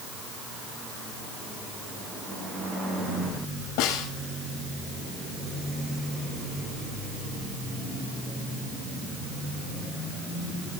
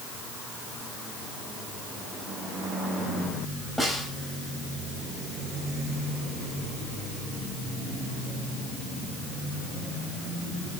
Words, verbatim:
(no speech)